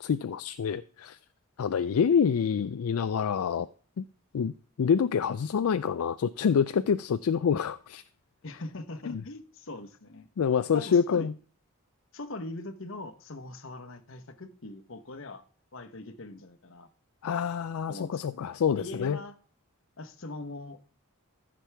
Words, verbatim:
ついてますしね。ただ家にいながら腕時計外さないかな。そっち、どっちかっていうとそっちの方がそうですね。だからまあそのまあ、習慣、外に、外にいる時のスマホ触らない対策っていう方向では割といけてるんじゃないかなああ、と思そうかそうか、うんですよね。そうでで、すね。家ではあ質問を